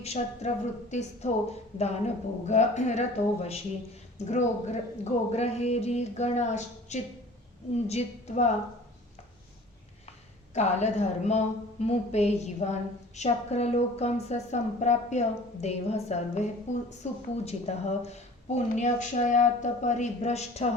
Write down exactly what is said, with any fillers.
क्षत्रवृत्तिस्थो दानभोगरतो वशी गोग्रहेरिगणाश्चित्जित्वा कालधर्ममुपेयिवान् शक्रलोकं स सम्प्राप्य देवः सर्वे सुपूजितः पुण्यक्षयात् परिभ्रष्टः